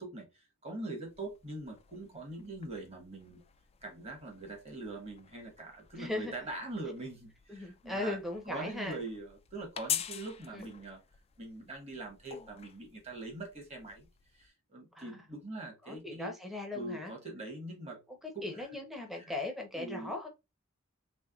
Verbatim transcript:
túc này. Có người rất tốt nhưng mà cũng có những cái người mà mình cảm giác là người ta sẽ lừa mình, hay là cả tức là người ta đã lừa mình. Ừ, Và cũng có phải những ha. người, ờ, tức là có những cái lúc mà Ừm. mình, ờ, mình đang đi làm thêm và mình bị người ta lấy mất cái xe máy. Ờ, thì À, đúng là có cái chuyện đó cái xảy ra ừ, luôn hả? có chuyện đấy nhưng mà Ủa, cái cũng chuyện đó như thế nào? Bạn kể bạn kể ừ. rõ hơn.